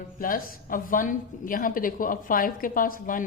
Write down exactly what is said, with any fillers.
plus अब one यहाँ पे देखो, अब फाइव के पास वन